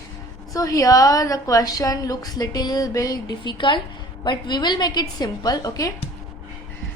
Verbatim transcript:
So here the question looks little bit difficult, but we will make it simple. Okay,